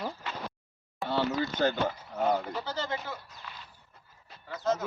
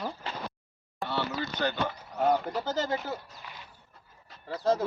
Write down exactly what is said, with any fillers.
నువ్వు ఇటు సైడ్ రా. పెద్ద పెద్ద పెట్టు ప్రసాద్.